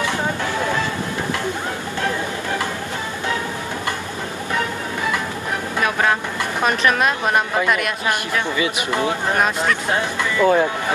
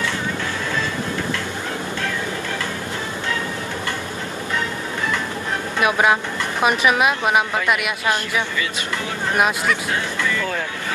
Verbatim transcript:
Dobra, kończymy, bo nam bateria siądzie. W powietrzu, nie? No, ślicznie. O, jak